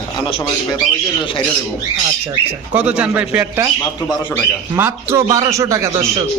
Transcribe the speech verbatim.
আনার সময় বেতা হয়েছে সাইডে দেবো। আচ্ছা আচ্ছা, কত চান ভাই পেয়ারটা? মাত্র বারোশো টাকা। মাত্র বারোশো টাকা দর্শক।